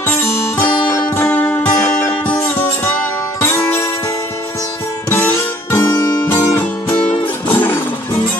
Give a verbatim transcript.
(no speech)